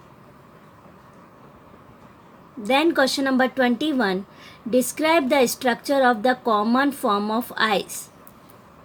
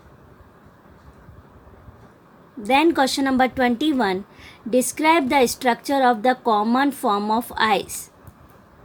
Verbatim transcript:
Then question number twenty-one. Describe the structure of the common form of ice.